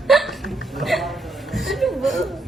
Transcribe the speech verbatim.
Ano ba?